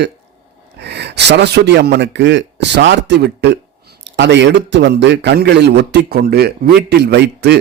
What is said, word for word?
சரஸ்வதி அம்மனுக்கு சார்த்தி விட்டு அதை எடுத்து வந்து கண்களில் ஒத்திக்கொண்டு வீட்டில் வைத்து